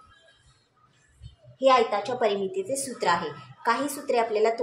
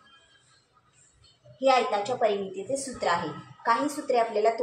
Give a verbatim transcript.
हे आयताच्या परिमितीचे सूत्र आहे. काही सूत्रे आपल्याला